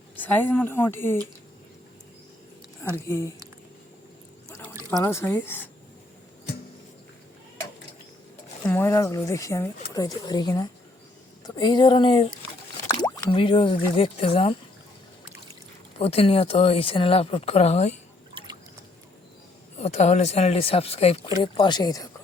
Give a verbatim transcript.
Size মোটামুটি আর কি মোটামুটি ভালো সাইজ। ময়লাগুলো দেখি আমি উঠাইতে পারি কিনা। তো এই ধরনের ভিডিও যদি দেখতে চান প্রতিনিয়ত এই চ্যানেলে আপলোড করা হয়, তো তাহলে চ্যানেলটি সাবস্ক্রাইব করে পাশেই থাকুন।